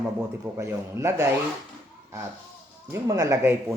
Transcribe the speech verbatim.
Mabuti po kayong lagay at yung mga lagay po